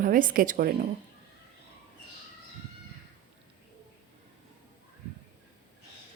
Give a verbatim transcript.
ভাবে স্কেচ করে নেব।